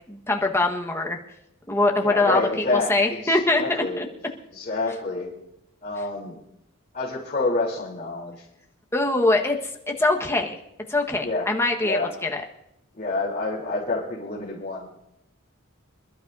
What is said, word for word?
Cumberbum or what, what yeah, do all right, the people exactly. say? Exactly. exactly. Um, how's your pro wrestling knowledge? Ooh, it's it's okay. It's okay. Yeah. I might be yeah. able to get it. Yeah, I, I, I've got a pretty limited one.